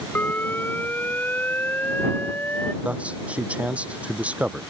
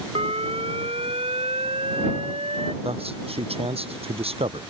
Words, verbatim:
Thus, she chanced to discover